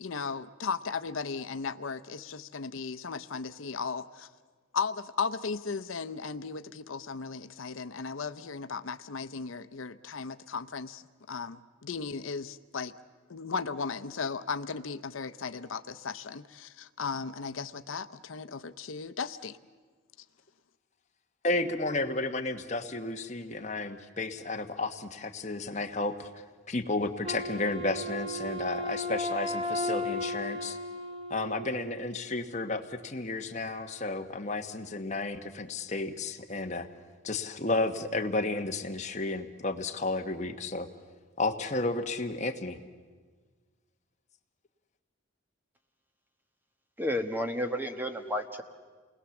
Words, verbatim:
you know, talk to everybody and network. It's just going to be so much fun to see all all the all the faces and and be with the people. So I'm really excited, and I love hearing about maximizing your your time at the conference. Um, Deanie is like Wonder Woman, so I'm going to be I'm very excited about this session. Um, and I guess with that, I'll turn it over to Dusty. Hey, good morning, everybody. My name is Dusty Lucy, and I'm based out of Austin, Texas, and I help people with protecting their investments, and uh, I specialize in facility insurance. Um, I've been in the industry for about fifteen years now, so I'm licensed in nine different states, and uh, just love everybody in this industry and love this call every week. So I'll turn it over to Anthony. Good morning, everybody. I'm doing a mic check.